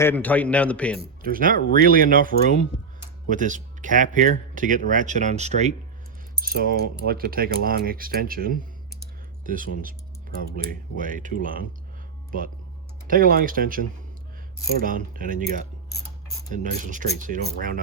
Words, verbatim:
ahead and tighten down the pin. There's not really enough room with this cap here to get the ratchet on straight, so I like to take a long extension. This one's probably way too long, but take a long extension, put it on, and then you got it nice and straight so you don't round out